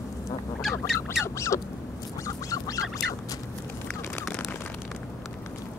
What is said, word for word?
(no speech)